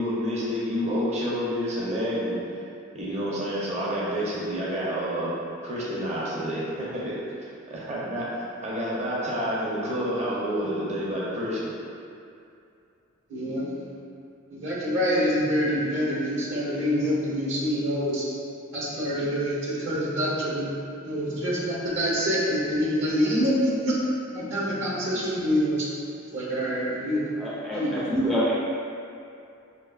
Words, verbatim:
eventually you overshadowed this and that, and you know what I'm saying. So I got basically I got uh Christianized today. I got I got baptized in the clubhouse water today like a Christian. Yeah, exactly right. It is very better to start reading up to make sure you know. It's, I started uh, into Kirk's doctrine. I was just about to dissect it, and he was like, "No, I'm having a conversation with you." It's like, all right, I'm, And, I'm, and, I'm, and, uh,